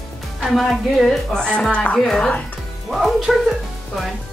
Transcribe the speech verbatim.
Am I good or am I good? Well, I'm trying to... Sorry.